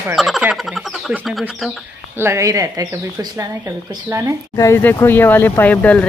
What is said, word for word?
पड़ रहा है, क्या करें, कुछ ना कुछ तो लगा ही रहता है, कभी कुछ लाना है कभी कुछ लाना है। गाइस देखो ये वाले पाइप डल रहे